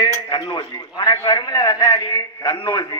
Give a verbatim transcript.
கண்ணோசி உனக்கு வரும்ல வசாடி கண்ணோசி